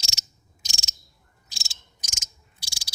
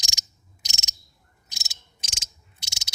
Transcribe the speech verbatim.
(no speech)